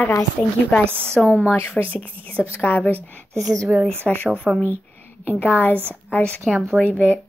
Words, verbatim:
Hi guys, thank you guys so much for sixty subscribers. This is really special for me. And guys, I just can't believe it.